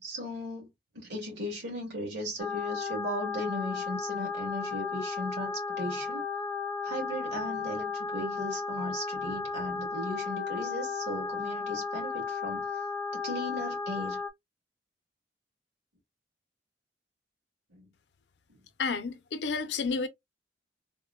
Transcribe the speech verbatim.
So, education encourages the curiosity about the innovations in uh, energy efficient transportation. Hybrid and the electric vehicles are studied and the pollution decreases, so communities benefit from the cleaner air. And it helps individuals